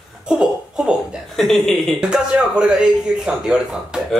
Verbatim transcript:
ほぼほぼみたいな昔はこれが永久期間って言われてたんって